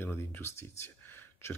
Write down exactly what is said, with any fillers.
pieno di ingiustizie.